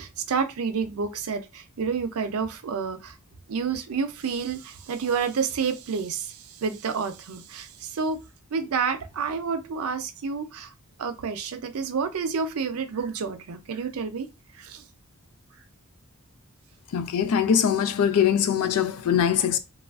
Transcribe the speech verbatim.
start reading books, and you know you kind of uh, you you feel that you are at the same place with the author. So with that, I want to ask you a question, that is, what is your favorite book genre? Can you tell me? Okay, thank you so much for giving so much of nice experience